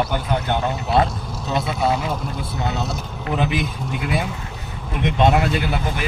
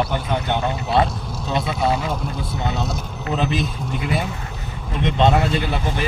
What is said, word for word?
पापा के साथ जा रहा हूँ बाहर, थोड़ा सा काम है, अपने को सामान लाना, और अभी निकले हम क्योंकि बारह बजे के लगभग भाई